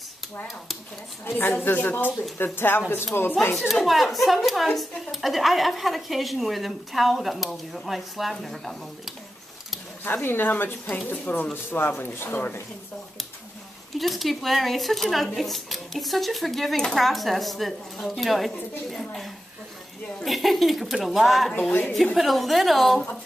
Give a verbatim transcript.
Wow, okay, that's nice. And, and does the, the towel gets full of paint. Once in a while, sometimes, I, I've had occasion where the towel got moldy, but my slab never got moldy. How do you know how much paint to put on the slab when you're starting? You just keep layering. It's such an un, it's it's such a forgiving process that you know it. You can put a lot. If you put a little.